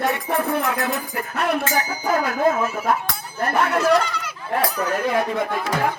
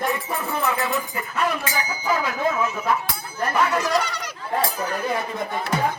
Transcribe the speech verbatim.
dari kotor lagi mesti, alam dah kotor mana orang tu tak? Bagai tu, eh, boleh ni hati batik kita.